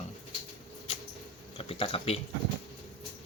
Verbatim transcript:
kapita kapi.